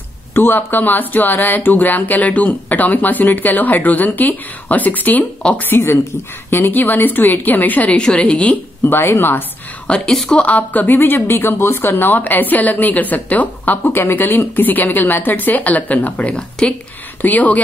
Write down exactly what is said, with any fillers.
To आपका मास जो आ रहा है टू ग्राम कह लो, टू एटॉमिक मास यूनिट कह लो हाइड्रोजन की, और सिक्सटीन ऑक्सीजन की, यानी कि वन इज टू एट की हमेशा रेशियो रहेगी बाय मास। और इसको आप कभी भी जब डिकम्पोज करना हो आप ऐसे अलग नहीं कर सकते हो, आपको केमिकली किसी केमिकल मेथड से अलग करना पड़ेगा। ठीक, तो ये हो गया